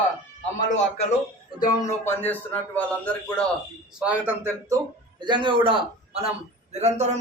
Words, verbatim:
అమ్మలు అక్కలు ఉద్యమంలో పనిచేస్తున్నట్టు వాళ్ళందరికీ కూడా స్వాగతం తెలుపుతూ నిజంగా కూడా మనం నిరంతరం